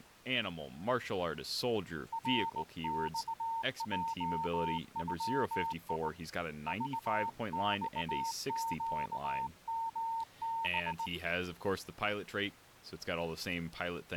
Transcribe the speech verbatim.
animal, martial artist, soldier, vehicle keywords, X-Men team ability, number zero fifty-four. He's got a ninety-five point line and a sixty point line. And he has, of course, the pilot trait, so it's got all the same pilot